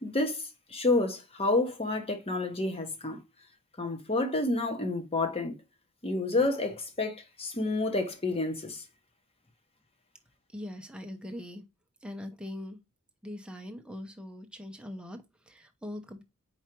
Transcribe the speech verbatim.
This shows how far technology has come. Comfort is now important. Users expect smooth experiences. Yes, I agree. And I think design also changed a lot. Old com-